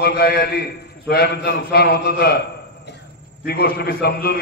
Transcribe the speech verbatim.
काय आली सोयाबीनचं नुकसान होत होतं ती गोष्ट मी समजून